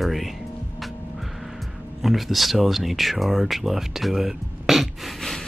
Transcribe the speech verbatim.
Three. Wonder if this still has any charge left to it.